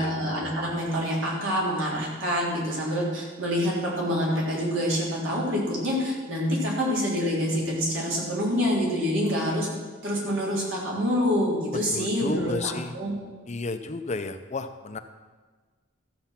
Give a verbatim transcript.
eee, anak-anak mentornya Kakak mengarahkan gitu sambil melihat perkembangan mereka juga. Siapa tahu berikutnya nanti Kakak bisa delegasikan secara sepenuhnya gitu. Jadi nggak harus terus-menerus Kakak mulu, gitu Betul sih juga menurut sih. aku. Iya juga ya. Wah, menarik